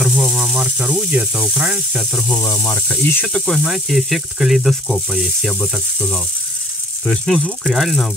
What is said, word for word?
торговая марка Руди, это украинская торговая марка. И еще такой, знаете, эффект калейдоскопа есть, я бы так сказал. То есть, ну, звук реально